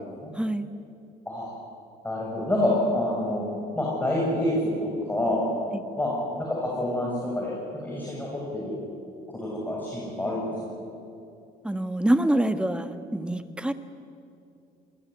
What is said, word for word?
はい。ああ、なるほど。なんか、あの、ま、ライブ映像とか、はい。まあ、なんかパフォーマンスとかで、なんか印象に残ってることとかシーンとかあるんですか？あの、生のライブはにかい